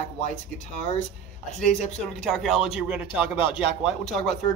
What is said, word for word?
Jack White's guitars. Uh, today's episode of Guitar Archaeology, we're going to talk about Jack White. We'll talk about third